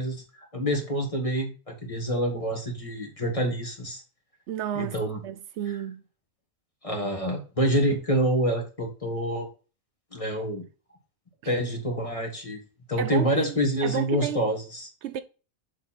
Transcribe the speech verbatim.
A minha esposa também, a Cris, ela gosta de, de hortaliças. Nossa, Então, sim. a manjericão, ela que plantou, né, o pé de tomate. É Então, tem bom várias que é coisinhas bom que tem gostosas. que tem